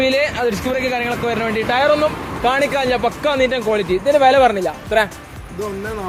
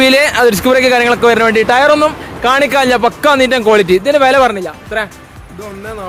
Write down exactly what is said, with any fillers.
ഇതിലെ risk break കാര്യങ്ങളൊക്കെ വരാൻ വേണ്ടി ടയറൊന്നും കാണിക്കാനില്ല, പക്ക നീറ്റൻ ക്വാളിറ്റി. ഇതിന്റെ വില പറഞ്ഞില്ല എത്ര?